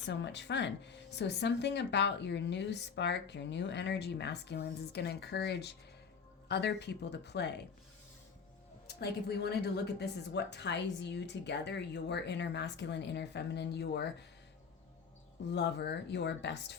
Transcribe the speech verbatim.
so much fun. So something about your new spark, your new energy, masculines, is going to encourage other people to play. Like if we wanted to look at this as what ties you together, your inner masculine, inner feminine, your lover, your best